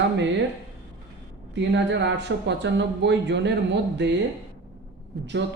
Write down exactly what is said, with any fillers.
গ্রামের তিন হাজার আটশো পঁচানব্বই জনের মধ্যে যত